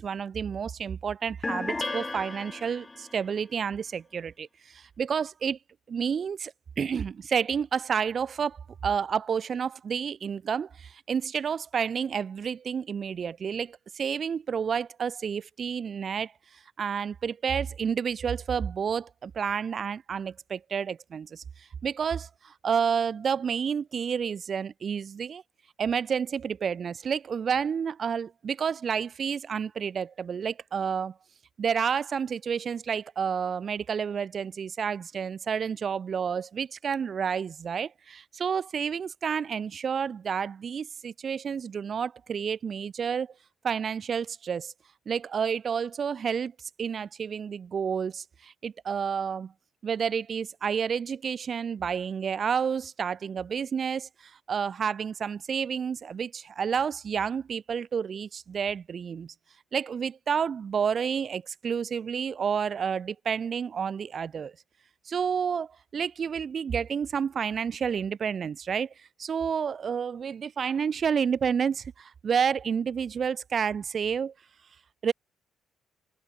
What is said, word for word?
one of the most important habits for financial stability and the security, because it means setting aside of a, uh, a portion of the income instead of spending everything immediately. Like saving provides a safety net and prepares individuals for both planned and unexpected expenses, because uh, the main key reason is the emergency preparedness. Like when uh, because life is unpredictable, like uh, there are some situations like uh, medical emergencies, accidents, sudden job loss which can rise, right? So savings can ensure that these situations do not create major financial stress. Like uh, it also helps in achieving the goals. It uh, Whether it is higher education, buying a house, starting a business, uh, having some savings which allows young people to reach their dreams, like without borrowing exclusively or uh, depending on the others. So like you will be getting some financial independence, right? So uh, with the financial independence, where individuals can save